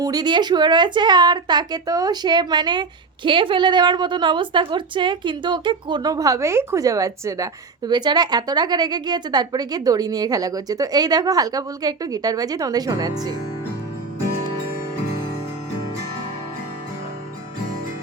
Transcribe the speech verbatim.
মুড়ি দিয়ে শুয়ে রয়েছে আর তাকে তো সে মানে খেয়ে ফেলে দেওয়ার মতন অবস্থা করছে, কিন্তু ওকে কোনোভাবেই খুঁজে পাচ্ছে না। তো বেচারা এত টাকা রেগে গিয়েছে, তারপরে গিয়ে দড়ি নিয়ে খেলা করছে। তো এই দেখো হালকা ফুলকা একটু গিটার বাজিয়ে তোমাদের শোনাচ্ছি।